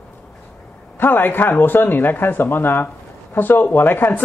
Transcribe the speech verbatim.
他来看，我说你来看什么呢？他说我来看